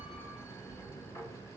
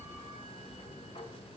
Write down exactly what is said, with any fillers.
(no speech)